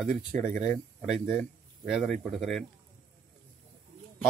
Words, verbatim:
அதிர்ச்சி அடைகிறேன், அடைந்தேன், வேதனைப்படுகிறேன்.